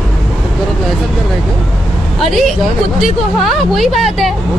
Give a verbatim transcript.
तो ऐसा कर रहा है क्यों? अरे कुत्ते को, हाँ वही बात है।